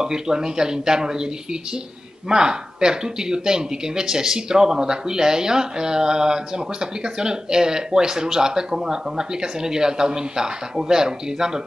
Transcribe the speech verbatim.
virtualmente all'interno degli edifici, ma per tutti gli utenti che invece si trovano ad Aquileia, eh, diciamo, questa applicazione è, può essere usata come un'applicazione una di realtà aumentata, ovvero utilizzando il